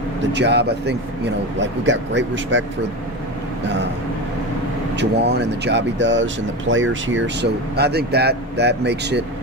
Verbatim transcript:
the job. I think, you know, like we've got great respect for uh, Juwan and the job he does and the players here. So I think that that makes it